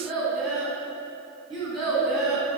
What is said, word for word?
You go, girl. You go, girl.